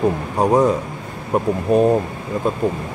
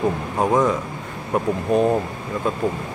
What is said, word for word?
ปุ่ม power กดปุ่ม home แล้วก็ปุ่ม